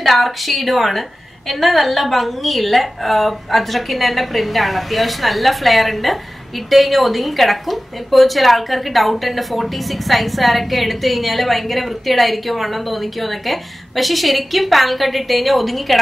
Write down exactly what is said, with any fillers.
Dark ഷെയ്ഡും ആണ്. എന്നാൽ നല്ല ഭംഗിയുള്ള അജ്രക്കിന്റെ തന്നെ പ്രിന്റ് ആണ്. അത്യാവശ്യം നല്ല ഫ്ലെയർ ഉണ്ട്. ഇട്ട് കഴിഞ്ഞാൽ ഒതുങ്ങി കിടക്കും. ഇപ്പോൾ ചില ആൾക്കാർക്ക് ഡൗട്ട് ഉണ്ട്, ഫോർട്ടി സിക്സ് സൈസുകാരൊക്കെ എടുത്തു കഴിഞ്ഞാൽ ഭയങ്കര വൃത്തിയേടായിരിക്കും, വണ്ണം തോന്നിക്കുമോ എന്നൊക്കെ. പക്ഷെ ശരിക്കും പാനൽ കട്ട് ഇട്ട് കഴിഞ്ഞാൽ ഒതുങ്ങി കിടക്കും.